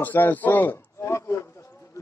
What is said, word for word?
Standing still.